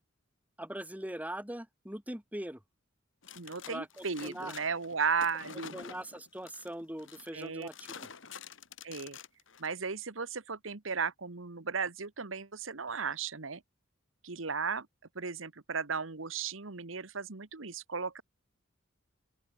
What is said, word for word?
Abrasileirada no tempero. No tempero, né, o alho. Pra contornar essa situação do do feijão de É. latinha. É, mas aí se você for temperar como no Brasil também você não acha, né. Que lá, por exemplo, pra dar um gostinho, o mineiro faz muito isso, coloca